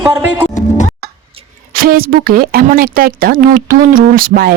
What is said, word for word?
বরಬೇಕು। ফেসবুকে এমন একটা একটা নতুন রুলস বাইরে